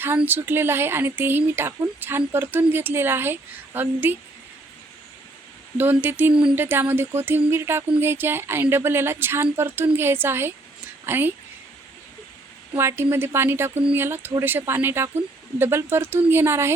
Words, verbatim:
छान सुटलेलं आहे आणि तेही मी टाकून छान परतून घेतलेलं आहे. अगदी दोन ते तीन मिनटं त्यामध्ये कोथिंबीर टाकून घ्यायची आहे आणि डबल याला छान परतून घ्यायचं आहे. आणि वाटीमध्ये पाणी टाकून मी याला थोडेसे पाणी टाकून डबल परतून घेणार आहे.